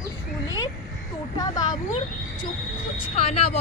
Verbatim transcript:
শুনে তোতা বাবুর চক্ষু ছানা